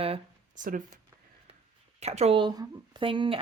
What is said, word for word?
uh, sort of catch-all thing.